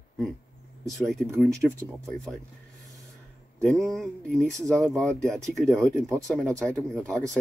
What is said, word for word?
Hm, ist vielleicht dem grünen Stift zum Opfer gefallen. Denn die nächste Sache war der Artikel, der heute in Potsdam in der Zeitung, in der Tageszeitung